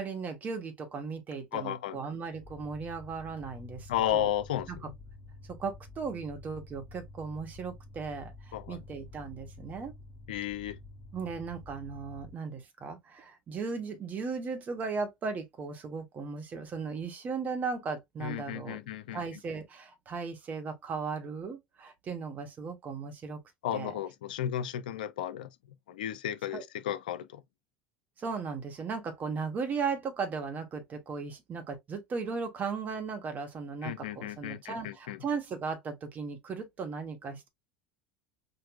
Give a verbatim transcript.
ありね、球技とか見ていても、はいはいはい。こう、あんまり、こう、盛り上がらないんですけど、ああ、そうなんすか。なんか、そう、格闘技の時は結構面白くてはいはい。見ていたんですね。へえ。んで、なんか、あの、なんですか、じゅうじゅ柔術がやっぱり、こう、すごく面白い、その、一瞬でなんか、なんふんふんふんだろう、ふんふんふん。体勢体勢が変わるっていうのがすごく面白くああ、なるて。ほど、その瞬間瞬間がやっぱあれなんですね。ま、優勢かそ劣勢かが変わると。そうなんですよ。なんか、こう、殴り合いとかではなくて、こう、いしなんか、ずっと色々考えながら、その、ふんふんふなんかこう、その、んふんふんチャンふんふん。チャンスがあった時にくるっと何かし